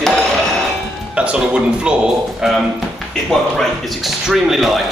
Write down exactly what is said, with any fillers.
That's on a wooden floor, um, it won't break. It's extremely light.